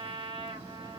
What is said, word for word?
(no speech)